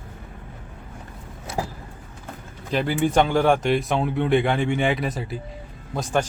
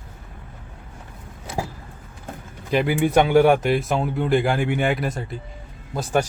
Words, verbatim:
Cabin बी चांगलं राहतंय, sound बिऊंड आहे, गाणी बिणी ऐकण्यासाठी मस्त.